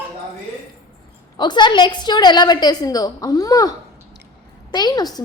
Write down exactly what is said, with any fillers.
ఒకసారి లెగ్స్ చూడు ఎలా పెట్టేసిందో. అమ్మా పెయిన్ వస్తుంది.